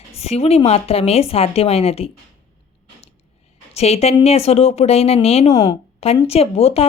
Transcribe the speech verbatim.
శివుని మాత్రమే సాధ్యమైనది. చైతన్య స్వరూపుడైన నేను పంచభూతాల